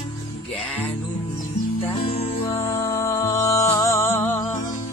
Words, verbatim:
ज्ञान